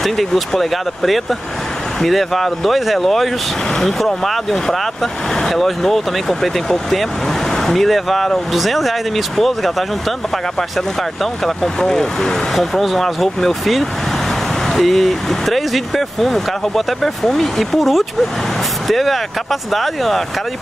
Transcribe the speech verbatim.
trinta e duas polegadas preta. Me levaram dois relógios, um cromado e um prata. Relógio novo também, comprei tem pouco tempo. Me levaram duzentos reais da minha esposa, que ela tá juntando para pagar a parcela de um cartão, que ela comprou, comprou umas roupas pro meu filho. E, e três vídeos de perfume, o cara roubou até perfume. E por último, teve a capacidade, a cara de